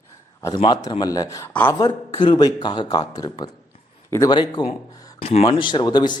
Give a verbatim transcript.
அது மாத்திரமல்ல, அவர் கிருபைக்காக காத்திருப்பது. இதுவரைக்கும் மனுஷர் உதவி